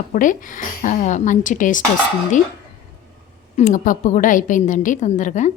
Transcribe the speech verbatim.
అప్పుడే మంచి టేస్ట్ వస్తుంది. ఇంకా పప్పు కూడా అయిపోయిందండి తొందరగా.